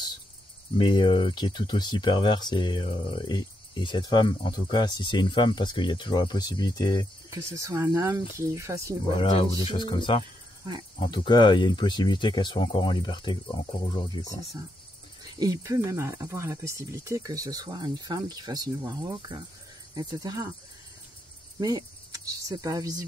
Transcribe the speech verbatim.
mais euh, qui est tout aussi perverse et, euh, et, et cette femme, en tout cas, si c'est une femme, parce qu'il y a toujours la possibilité... Que ce soit un homme qui fasse une voilà, ou des choses comme ça. Ouais. En tout cas, il y a une possibilité qu'elle soit encore en liberté, encore aujourd'hui. C'est ça. Et il peut même avoir la possibilité que ce soit une femme qui fasse une voix rauque, et cetera. Mais, je sais pas, visiblement...